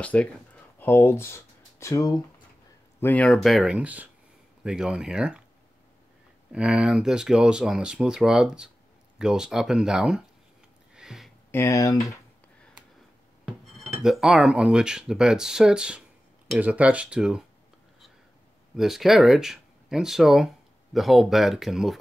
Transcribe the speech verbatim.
plastic holds two linear bearings. They go in here, and this goes on the smooth rods, goes up and down, and the arm on which the bed sits is attached to this carriage, and so the whole bed can move